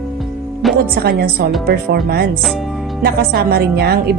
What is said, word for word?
Bukod sa kanyang solo performance, nakasama rin niya ang iba